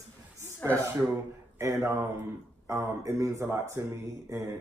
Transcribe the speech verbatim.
special, and um, um, it means a lot to me. And